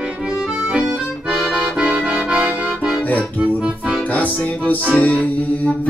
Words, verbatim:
É duro ficar sem você.